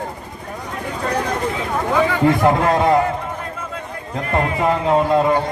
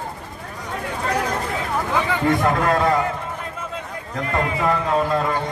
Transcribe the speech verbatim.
ఈ సభ ద్వారా ఎంత ఉత్సాహంగా ఉన్నారో